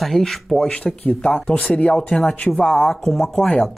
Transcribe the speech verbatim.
resposta aqui, tá? Então seria a alternativa A como a correta.